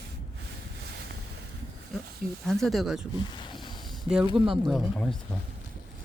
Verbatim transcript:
어, 이거 반사돼가지고 내 얼굴만 보이네. 어, 가만히 있어.